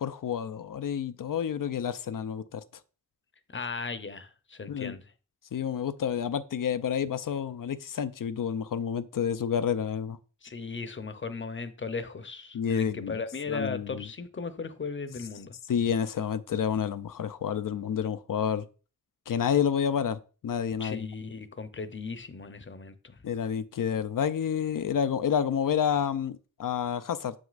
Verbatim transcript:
por jugadores y todo, yo creo que el Arsenal me gusta harto. Ah, ya, se Mm. entiende. Sí, me gusta, aparte que por ahí pasó Alexis Sánchez y tuvo el mejor momento de su carrera, la verdad. Sí, su mejor momento lejos, Y en el eh, que para mí era top son- cinco mejores jugadores del mundo. sí, en ese momento era uno de los mejores jugadores del mundo, era un jugador que nadie lo podía parar, nadie, nadie. Sí, completísimo en ese momento. Era alguien que de verdad que era, co- era como ver a, a Hazard.